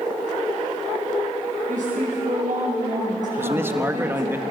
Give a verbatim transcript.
Is Miss Margaret on good?